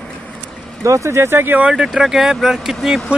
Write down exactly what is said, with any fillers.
दोस्तों जैसा कि ओल्ड ट्रक है, कितनी फुल